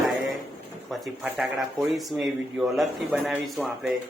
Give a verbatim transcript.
પછી ફટાકડા ફોડીશું, એ વિડીયો અલગથી બનાવીશું આપણે.